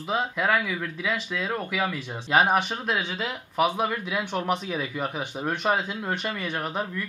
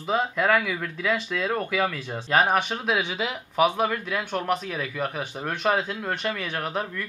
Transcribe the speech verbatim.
da herhangi bir direnç değeri okuyamayacağız. Yani aşırı derecede fazla bir direnç olması gerekiyor arkadaşlar. Ölçü aletinin ölçemeyeceği kadar büyük